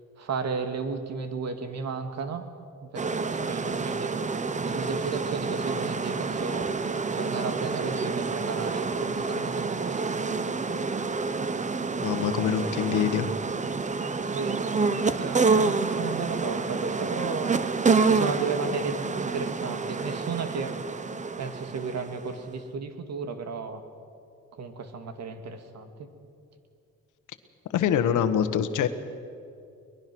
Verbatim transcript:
fare le ultime due che mi mancano, perché le mie reputazioni mi sorprende posso andare a prendere io per non canale. Mamma, come non ti invidio. Sono due materie interessanti, nessuna che penso seguirà il mio corso di studi futuro, però comunque sono materie interessanti. Alla fine non ha molto, cioè